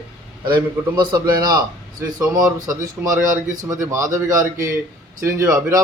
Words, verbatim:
అలాగే మీ కుటుంబ సభ్యులైన శ్రీ సోమవారం సతీష్ కుమార్ గారికి, శ్రీమతి మాధవి గారికి, చిరంజీవి అభిరామ్